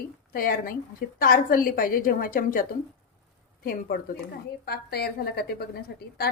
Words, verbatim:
तयार नाही, अशी तार चालली पाहिजे जेव्हा चमच्यातून थेंब पडतो तेव्हा. हे पाक तयार झाला का ते बघण्यासाठी ताट